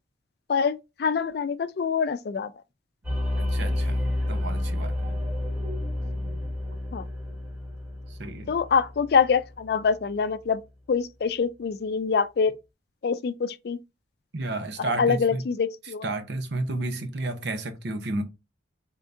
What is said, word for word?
पर खाना बनाने का थोड़ा सा ज्यादा है। अच्छा अच्छा, तो बहुत अच्छी बात है। हाँ। सही है। तो आपको क्या क्या खाना पसंद है, मतलब कोई स्पेशल क्विजीन या फिर ऐसी कुछ भी या अलग स्टार्टर्स अलग में, चीज एक्सप्लोर? स्टार्टर्स में तो बेसिकली आप कह सकते हो कि